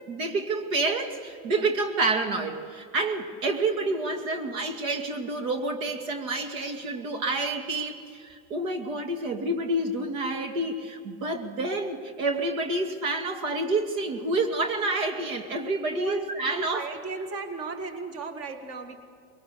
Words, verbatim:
They become parents, they become paranoid. And everybody wants that my child should do robotics and my child should do I I T. Oh my god, if everybody is doing I I T, but then everybody is fan of Arijit Singh, who is not an I I T N. Everybody is fan of. I I T Ns are not having job right now.